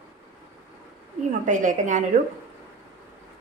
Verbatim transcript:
ഈ മുട്ടയിലേക്ക് ഞാനൊരു